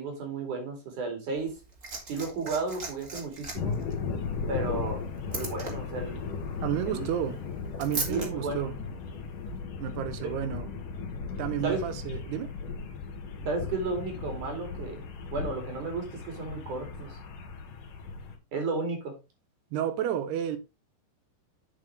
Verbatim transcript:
son muy buenos, o sea, el seis sí lo he jugado, lo jugué hace muchísimo, pero muy bueno, o sea... A mí me gustó, a mí sí me gustó, bueno. Me pareció sí. bueno. También me pasé, dime. ¿Sabes qué es lo único malo que... Bueno, lo que no me gusta es que son muy cortos. Es lo único. No, pero el...